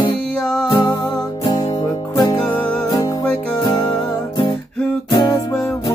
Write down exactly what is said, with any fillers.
we are. We're quicker, quicker. Who cares when